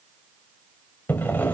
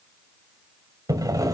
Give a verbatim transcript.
(no speech)